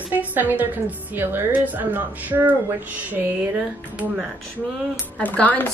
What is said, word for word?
They sent me their concealers. I'm not sure which shade will match me. I've gotten